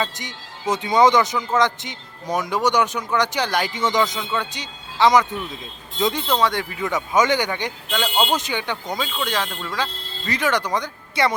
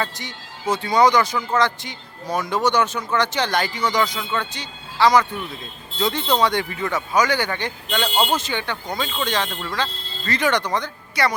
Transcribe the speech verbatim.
দেখাচ্ছি, প্রতিমাও দর্শন করাচ্ছি, মণ্ডপও দর্শন করাচ্ছি আর লাইটিংও দর্শন করাচ্ছি আমার থ্রু থেকে। যদি তোমাদের ভিডিওটা ভালো লেগে থাকে তাহলে অবশ্যই একটা কমেন্ট করে জানাতে ভুলবে না ভিডিওটা তোমাদের কেমন